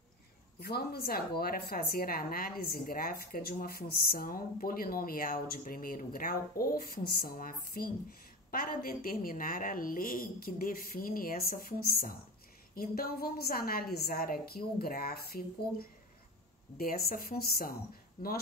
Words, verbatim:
Vamos agora fazer a análise gráfica de uma função polinomial de primeiro grau ou função afim para determinar a lei que define essa função. Então, vamos analisar aqui o gráfico dessa função. Nós